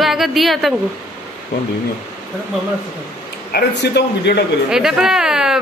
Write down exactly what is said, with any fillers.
आगे दिया तंगु कौन दियो अरे मामा अरे से तो वीडियो टा करियो एटा पर